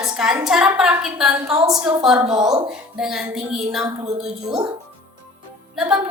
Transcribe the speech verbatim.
Jelaskan cara perakitan tall silver ball dengan tinggi enam puluh tujuh, delapan